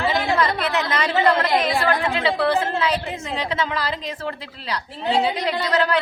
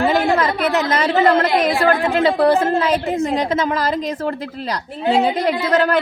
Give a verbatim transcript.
നിങ്ങൾ ഇനി വർക്ക് ചെയ്ത് എല്ലാവർക്കും നമ്മൾ കേസ് കൊടുത്തിട്ടുണ്ട്. പേഴ്സണൽ ആയിട്ട് നിങ്ങൾക്ക് നമ്മൾ ആരും കേസ് കൊടുത്തിട്ടില്ല. നിങ്ങൾക്ക് വ്യക്തിപരമായി